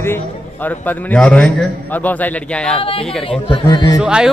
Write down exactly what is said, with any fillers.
और पद्मिनी और बहुत सारी लड़कियां यार यही करके। तो आई